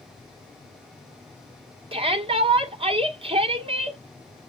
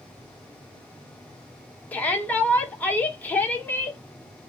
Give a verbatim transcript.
Ten dollars? Are you kidding me?